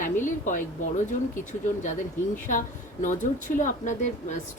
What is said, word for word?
ফ্যামিলির কয়েক বড়জন কিছুজন যাদের হিংসা নজর ছিল আপনাদের